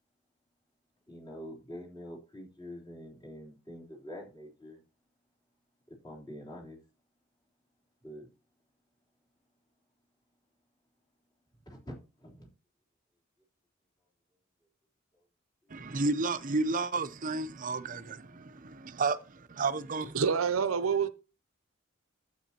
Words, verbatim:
you know, gay male preachers and, and things of that nature, if I'm being honest. But you lost, you lost, Saint. Oh, okay, okay. I, I was going to. So, hold on, what was